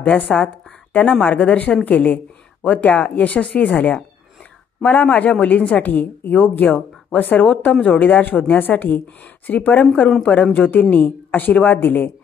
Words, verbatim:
अभ्यासात त्यांना मार्गदर्शन केले व त्या यशस्वी झाल्या. मला माझ्या मुलींसाठी योग्य व सर्वोत्तम जोडीदार शोधण्यासाठी श्री परम करुण परम ज्योतींनी आशीर्वाद दिले.